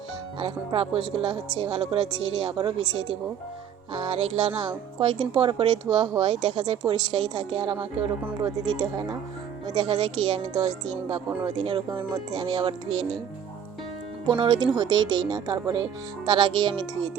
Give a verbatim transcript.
আর এখন পাপোশগুলো হচ্ছে ভালো করে ঝেড়ে আবারও বিছিয়ে দেবো। আর এগুলো না কয়েকদিন পর পরে ধোয়া হয়, দেখা যায় পরিষ্কারই থাকে। আর আমাকে ওরকম রোদে দিতে হয় না, ওই দেখা যায় কি আমি দশ দিন বা পনেরো দিন এরকমের মধ্যে আমি আবার ধুয়ে নিই। পনেরো দিন হতেই দেই না, তারপরে তার আগেই আমি ধুয়ে দিই।